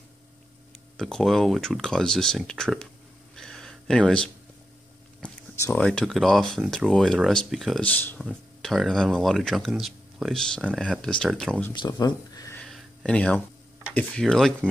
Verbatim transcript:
the coil, which would cause this thing to trip. Anyways, so I took it off and threw away the rest because I'm tired of having a lot of junk in this place and I had to start throwing some stuff out. Anyhow, if you're like me,